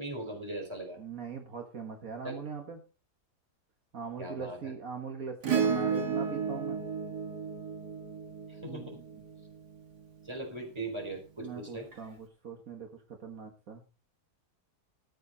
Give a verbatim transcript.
नहीं होगा, मुझे ऐसा लगा। नहीं, बहुत फेमस है यार अमूल यहाँ पे। अमूल की लस्सी, अमूल की लस्सी इतना पीता हूँ मैं। चलो कभी तेरी बारी है, कुछ पूछ ले। कुछ सोचने दे, कुछ खतरनाक सा।